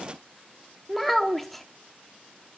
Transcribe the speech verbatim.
Mouse.